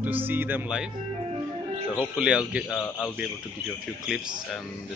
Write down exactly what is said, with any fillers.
to see them live. So hopefully I'll get uh, I'll be able to give you a few clips and